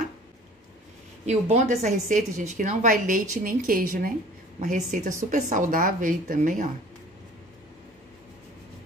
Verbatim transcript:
E o bom dessa receita, gente, que não vai leite nem queijo, né? Uma receita super saudável aí também, ó.